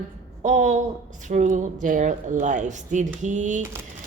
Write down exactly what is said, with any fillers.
all through their lives. Did he